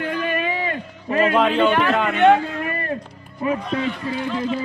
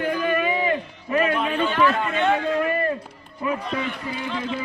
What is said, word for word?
ਵਾਰੀ ਆਊਟ ਕਰਾ ਰਹੇ